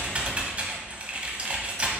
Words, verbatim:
(no speech)